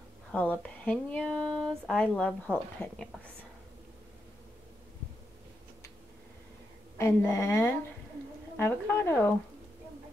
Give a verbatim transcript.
Jalapenos. I love jalapenos. And then avocado.